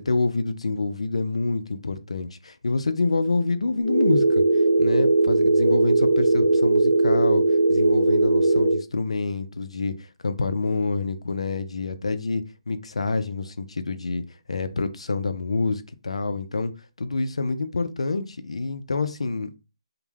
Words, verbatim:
Ter o ouvido desenvolvido é muito importante. E você desenvolve o ouvido ouvindo música, né? Desenvolvendo sua percepção musical, desenvolvendo a noção de instrumentos, de campo harmônico, né? De, até de mixagem no sentido de é, produção da música e tal. Então, tudo isso é muito importante. E então, assim,